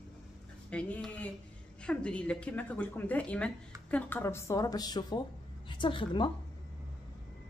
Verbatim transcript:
يعني الحمد لله كما كنقول لكم دائما كنقرب الصوره باش تشوفوا حتى الخدمه